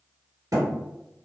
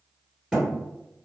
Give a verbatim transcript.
(no speech)